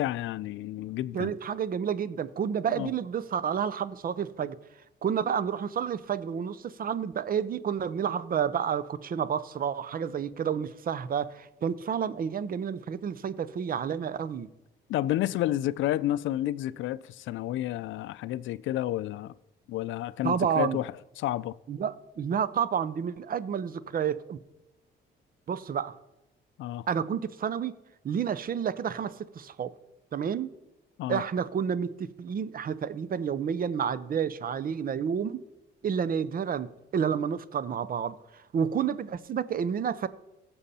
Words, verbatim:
يعني جدا. كانت حاجه جميله جدا. كنا بقى دي اه اللي بنسهر عليها لحد صلاه الفجر. كنا بقى نروح نصلي الفجر، ونص الساعه المتبقيه دي كنا بنلعب بقى كوتشينه بصره حاجه زي كده ونتسهره. كانت فعلا ايام جميله، من الحاجات اللي سايبه فيا علامه قوي. طب بالنسبة للذكريات مثلا، ليك ذكريات في الثانوية حاجات زي كده، ولا ولا كانت ذكريات طبعا. وح- صعبة؟ لا لا طبعا، دي من اجمل الذكريات. بص بقى، اه انا كنت في ثانوي لينا شله كده خمس ست اصحاب. تمام. اه احنا كنا متفقين احنا تقريبا يوميا ما عداش علينا يوم الا نادرا الا لما نفطر مع بعض. وكنا بنقسمها كاننا